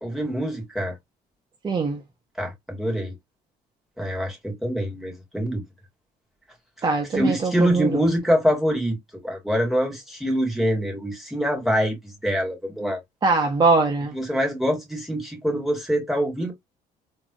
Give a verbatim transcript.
Ouvir música? Sim. Tá, adorei. Ah, eu acho que eu também, mas eu tô em dúvida. Tá, eu Seu também tô um estilo pouquinho de em dúvida. música favorito? Agora não é o estilo, o gênero, e sim a vibes dela. Vamos lá. Tá, O que bora. você mais gosta de sentir quando você tá ouvindo?